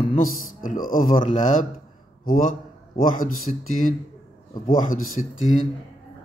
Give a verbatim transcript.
نص الاوفرلاب هو واحد وستين بواحد وستين